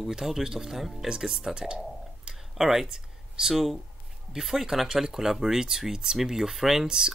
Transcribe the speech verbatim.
Without waste of time, let's get started. Alright, so before you can actually collaborate with maybe your friends